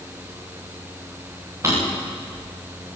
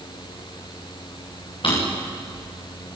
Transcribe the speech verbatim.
(no speech)